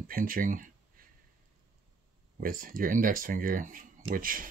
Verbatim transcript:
pinching with your index finger, which